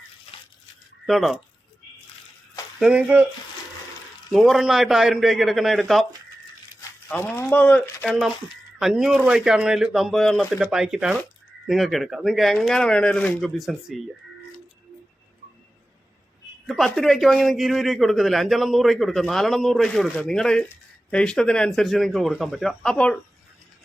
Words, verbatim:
കേട്ടോ. ഇത് നിങ്ങൾക്ക് നൂറെണ്ണമായിട്ട് ആയിരം രൂപയ്ക്ക് എടുക്കണ എടുക്കാം. അമ്പത് എണ്ണം അഞ്ഞൂറ് രൂപയ്ക്കാണെങ്കിലും അമ്പത് എണ്ണത്തിൻ്റെ പാക്കറ്റാണ് നിങ്ങൾക്ക് എടുക്കാം. നിങ്ങൾക്ക് എങ്ങനെ വേണേലും നിങ്ങൾക്ക് ബിസിനസ് ചെയ്യാം. ഇത് പത്ത് രൂപയ്ക്ക് വാങ്ങി നിങ്ങൾക്ക് ഇരുപത് രൂപയ്ക്ക് കൊടുക്കത്തില്ല. അഞ്ചെണ്ണം നൂറ് രൂപയ്ക്ക് കൊടുക്കുക, നാലെണ്ണം നൂറ് രൂപയ്ക്ക് കൊടുക്കുക. നിങ്ങളുടെ ഇഷ്ടത്തിനനുസരിച്ച് നിങ്ങൾക്ക് കൊടുക്കാൻ പറ്റുക. അപ്പോൾ